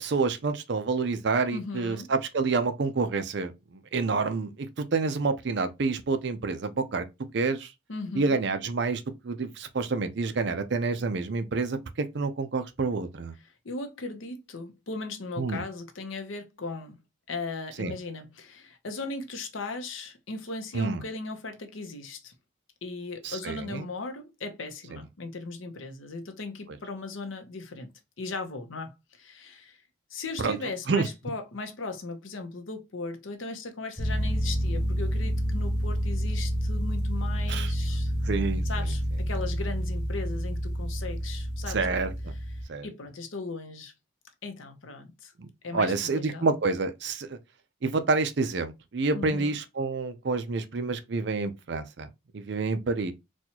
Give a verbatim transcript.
pessoas que não te estão a valorizar e que Uhum. sabes que ali há uma concorrência enorme e que tu tenhas uma oportunidade para ires para outra empresa, para o cargo que tu queres e a Uhum. ganhares mais do que de- supostamente ias ganhar até nesta mesma empresa, porque é que tu não concorres para outra? Eu acredito, pelo menos no meu Hum, caso, que tem a ver com, ah, sim. imagina, a zona em que tu estás influencia um Hum, bocadinho a oferta que existe. E a zona onde eu sim, moro é péssima sim. em termos de empresas, então tenho que ir Pois. para uma zona diferente e já vou, não é? Se eu Pronto. estivesse mais, po- mais próxima, por exemplo, do Porto, então esta conversa já nem existia, porque eu acredito que no Porto existe muito mais, Sim, sim, sabes, sim. aquelas grandes empresas em que tu consegues, sabes, dar. Certo, E certo. pronto, eu estou longe. Então pronto, é mais Olha, se eu digo-te uma complicado. coisa, se e vou dar este exemplo, e aprendi Uhum, isto com com as minhas primas que vivem em França e vivem em Paris.